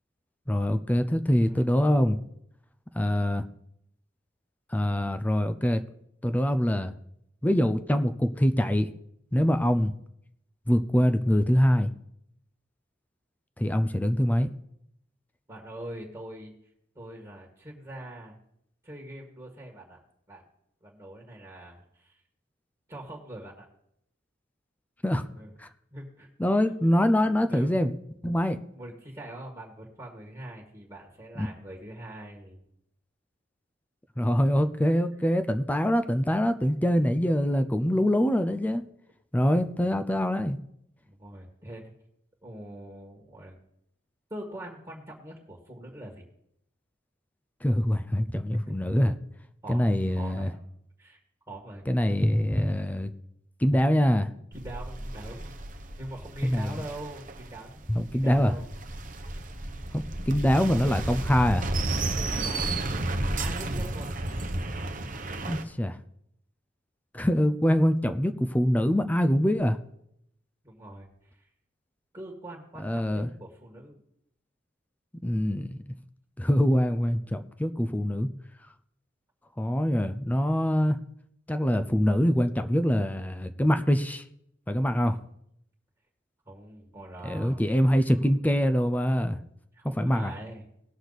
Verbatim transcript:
Rồi ok, thế thì tôi đố ông. À, à, rồi ok, tôi đố ông là ví dụ trong một cuộc thi chạy, nếu mà ông vượt qua được người thứ hai thì ông sẽ đứng thứ mấy? Bạn ơi, tôi tôi là chuyên gia chơi game đua xe bạn ạ. Bạn bạn đố cái này là cho không rồi bạn ạ. Đó, nói nói nói thử Nếu xem thứ mấy. một thi chạy mà bạn vượt qua người thứ hai thì bạn sẽ là người thứ hai. Rồi ok, ok, tỉnh táo đó, tỉnh táo đó, tưởng chơi nãy giờ là cũng lú lú rồi đó chứ. Rồi tới tới ông đấy. Rồi, thế thì- ồ, gọi là cơ quan quan trọng nhất của phụ nữ là gì? Cơ quan quan trọng cho phụ nữ à? Cái Khó, này khó ờ, mà, khó mà. cái này ờ, kín đáo nha. Kín đáo, kín đáo. Nhưng mà không Cái kín đáo này đâu, kín đáo, không kín kín đáo đáo à? đâu. Không kín đáo mà nó lại công khai à? Ai cũng biết luôn. Chà, cơ quan quan trọng nhất của phụ nữ mà ai cũng biết à? Đúng rồi, cơ quan quan trọng nhất Ờ, của phụ nữ. ừm, cơ quan quan trọng nhất của phụ nữ khó rồi. Nó chắc là phụ nữ thì quan trọng nhất là cái mặt đi, phải cái mặt không? Không, còn Kiểu đó. chị em hay skin care đồ mà, không phải Không mặt à? phải.